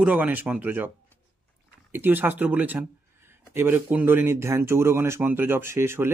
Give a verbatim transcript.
চৌরগণেশ মন্ত্র জপ, এটিও শাস্ত্র বলেছেন। এবারে কুণ্ডলিনী ধ্যান, চৌরগণেশ মন্ত্র জপ শেষ হলে